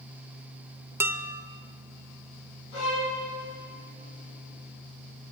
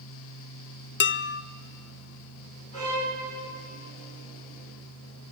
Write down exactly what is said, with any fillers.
(no speech)